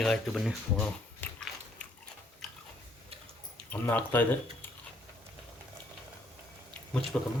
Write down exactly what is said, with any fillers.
ಆಯಿತು ಬನ್ನಿ. ಅನ್ನ ಆಗ್ತಾಯಿದೆ, ಮುಚ್ಚಬೇಕಮ್ಮ.